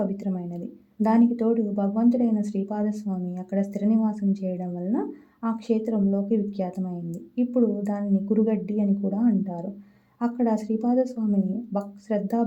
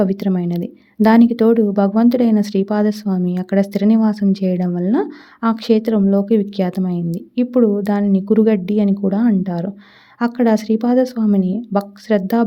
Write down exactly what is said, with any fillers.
పవిత్రమైనది. దానికి తోడు భగవంతుడైన శ్రీపాదస్వామి అక్కడ స్థిర నివాసం చేయడం వలన ఆ క్షేత్రం లోకి విఖ్యాతమైంది. ఇప్పుడు దానిని కురుగడ్డి అని కూడా అంటారు. అక్కడ శ్రీపాదస్వామిని భక్ శ్రద్ధా